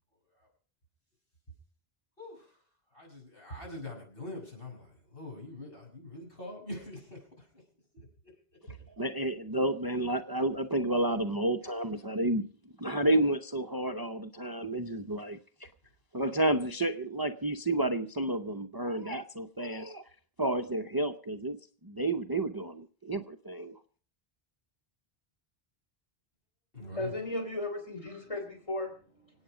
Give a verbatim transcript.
Whew, I just I just got a glimpse, and I'm like, Lord, you really you really called me. Man, it, though, man, like I, I think of a lot of them old timers, how they how they went so hard all the time. It's just like a lot of times it should, like you see why they, some of them burned out so fast as far as their health, because it's they were they were doing everything. Has any of you ever seen Jesus Christ before?